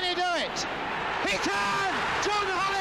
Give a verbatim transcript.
Can he do it? He can! John Hollis!